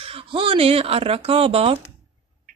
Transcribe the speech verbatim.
هون الرقابة